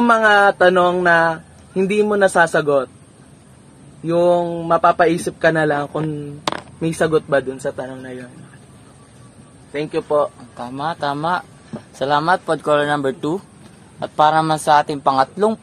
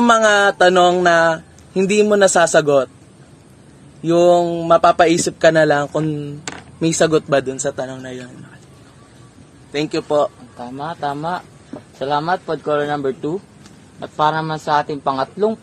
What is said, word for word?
Mga tanong na hindi mo nasasagot, yung mapapaisip ka na lang kung may sagot ba dun sa tanong na yun. Thank you po. Tama, tama. Salamat, pod caller number two. At para man sa ating pangatlong